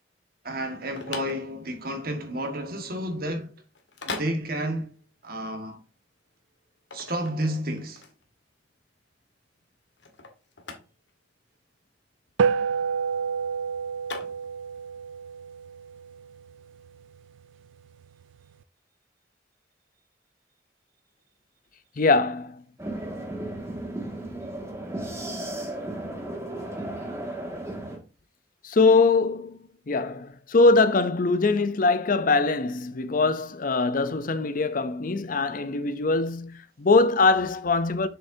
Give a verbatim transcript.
and employ the content moderators so that they can um, stop these things. Yeah, so yeah, so the conclusion is like a balance because uh, the social media companies and individuals both are responsible